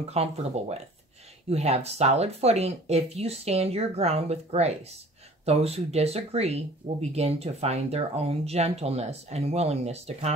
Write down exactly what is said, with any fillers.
comfortable with. You have solid footing if you stand your ground with grace. Those who disagree will begin to find their own gentleness and willingness to compromise.